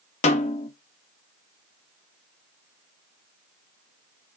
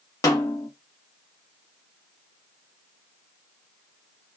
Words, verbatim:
(no speech)